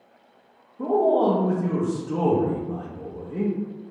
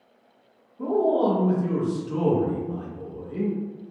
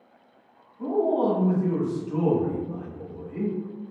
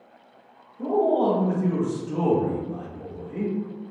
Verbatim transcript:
Go on with your story, my boy.